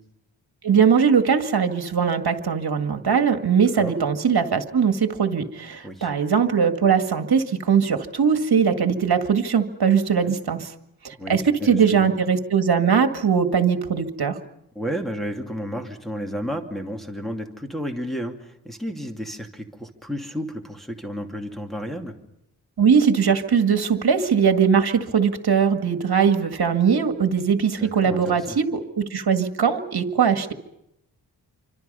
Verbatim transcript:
Eh bien, manger local, ça réduit souvent l'impact environnemental, mais ça D'accord. dépend aussi de la façon dont c'est produit. Oui. Par exemple, pour la santé, ce qui compte surtout, c'est la qualité de la production, pas juste la distance. Est-ce Oui, que tu t'es déjà j'imagine. intéressé aux A M A P ou aux paniers de producteurs? Ouais, bah, j'avais vu comment marchent justement les A M A P, mais bon, ça demande d'être plutôt régulier, hein. Est-ce qu'il existe des circuits courts plus souples pour ceux qui ont un emploi du temps variable? Oui, si tu cherches plus de souplesse, il y a des marchés de producteurs, des drives fermiers ou des épiceries D'accord, intéressant. collaboratives où tu choisis quand et quoi acheter.